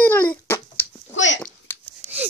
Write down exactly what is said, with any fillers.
Quiet.